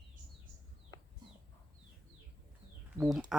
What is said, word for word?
บูม